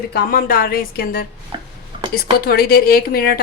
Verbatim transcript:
फिर काम हम डाल रहे हैं इसके अंदर। इसको थोड़ी देर एक मिनट